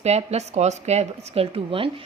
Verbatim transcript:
square plus cos square is equal to one.